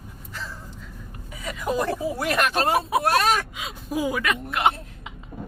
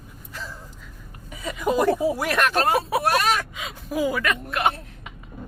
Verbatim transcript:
โอ้ยหักแล้วมั้งวะหูดังก่อน